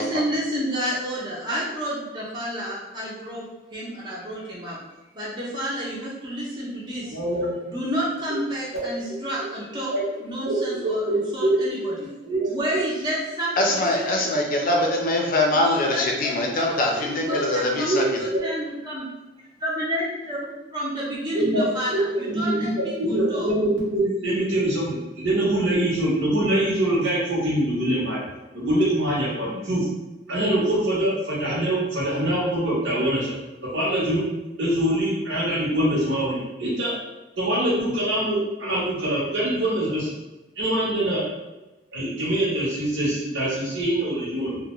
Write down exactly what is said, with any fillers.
Listen, listen, guy, order. I brought the fella, I brought him and I brought him up. But the fella, you have to listen to this. Do not come back and instruct and talk nonsense or insult anybody. Wait, let somebody. اسمع اسمع يلا بدل ما ينفع معهم غير الشتيمة. أنت ما بتعرفين تنقل الأدبية ساكتة. From the beginning, the father, you don't let people talk. Let me tell you something. Then the good lady told the good lady told the guy talking to the man. The good lady Mahaja got truth. And then the good for the for the Hana for the Hana group of Tawanas. The father Jew, the Zuli, and I got one as well. It's the one that took Kalamu, and I took Kalam. That is one as well. And one of the Jamaican sisters that's the same or the